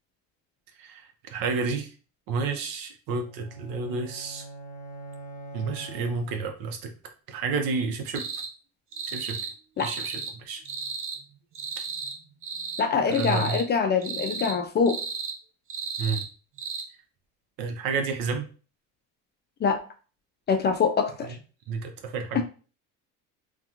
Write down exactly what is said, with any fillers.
الحاجة دي قماش وبتتلبس، مش ايه ممكن يبقى بلاستيك؟ الحاجة دي شبشب. شبشب. مش لا. شبشب قماش. لا، ارجع آه. ارجع لل... ارجع فوق. مم. الحاجة دي حزام. لا، اطلع فوق اكتر. دي كانت آخر حاجة.